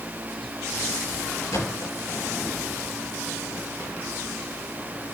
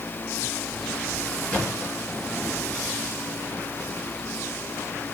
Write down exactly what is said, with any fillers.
(no speech)